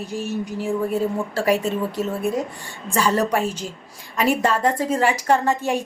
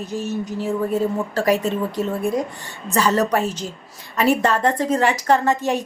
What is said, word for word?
Engineer वगैरे मोठं काहीतरी वकील वगैरे झालं पाहिजे. आणि दादाचं बी राजकारणात यायचं